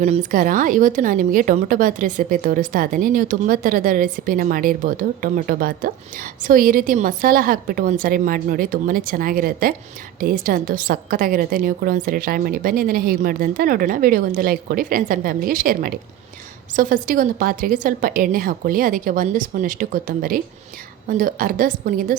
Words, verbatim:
ನಮಸ್ಕಾರ. ಇವತ್ತು ನಾನು ನಿಮಗೆ ಟೊಮೆಟೊ ಬಾತ್ ರೆಸಿಪಿ ತೋರಿಸ್ತಾ ಇದ್ದೀನಿ. ನೀವು ತುಂಬ ಥರದ ರೆಸಿಪಿನ ಮಾಡಿರ್ಬೋದು ಟೊಮೆಟೊ ಬಾತು. ಸೊ ಈ ರೀತಿ ಮಸಾಲ ಹಾಕಿಬಿಟ್ಟು ಒಂದು ಸಾರಿ ಮಾಡಿ ನೋಡಿ, ತುಂಬಾ ಚೆನ್ನಾಗಿರುತ್ತೆ. ಟೇಸ್ಟ್ ಅಂತೂ ಸಖತ್ತಾಗಿರುತ್ತೆ. ನೀವು ಕೂಡ ಒಂದು ಸಾರಿ ಟ್ರೈ ಮಾಡಿ. ಬನ್ನಿ ಇದನ್ನು ಹೇಗೆ ಮಾಡಿದೆ ಅಂತ ನೋಡೋಣ. ವಿಡಿಯೋಗೊಂದು ಲೈಕ್ ಕೊಡಿ, ಫ್ರೆಂಡ್ಸ್ ಆ್ಯಂಡ್ ಫ್ಯಾಮಿಲಿಗೆ ಶೇರ್ ಮಾಡಿ. ಸೊ ಫಸ್ಟಿಗೆ ಒಂದು ಪಾತ್ರೆಗೆ ಸ್ವಲ್ಪ ಎಣ್ಣೆ ಹಾಕ್ಕೊಳ್ಳಿ. ಅದಕ್ಕೆ ಒಂದು ಸ್ಪೂನಷ್ಟು ಕೊತ್ತಂಬರಿ, ಒಂದು ಅರ್ಧ ಸ್ಪೂನ್ಗಿಂತ